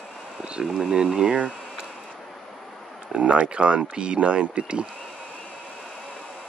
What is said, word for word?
Zooming in here. The Nikon P nine fifty.